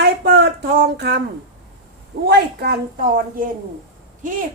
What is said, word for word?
ไปเปิดทองคำด้วยกันตอนเย็นที่